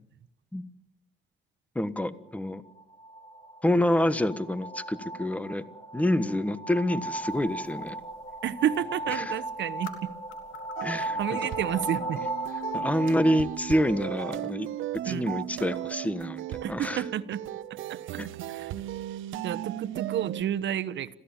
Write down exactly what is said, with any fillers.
なんか、あの、東南アジアとかのトゥクトゥク、あれ、人数、乗ってる人数すごいですよね。確かに。はみ出てますよね。あんなに強いなら、うちにも一台欲しいな、みたいな。じゃあ、トゥクトゥクをじゅうだいぐらい